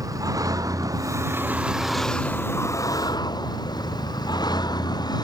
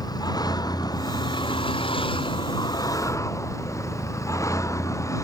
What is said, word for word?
(no speech)